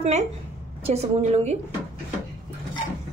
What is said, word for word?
मैं अच्छे से भून लूँगी।